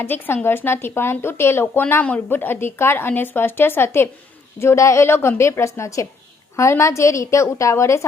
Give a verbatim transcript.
સામાજિક સંઘર્ષ નથી, પરંતુ તે લોકોના મૂળભૂત અધિકાર અને સ્વાસ્થ્ય સાથે જોડાયેલો ગંભીર પ્રશ્ન છે. હાલમાં જે રીતે ઉતાવળે